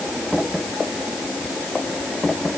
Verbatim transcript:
(no speech)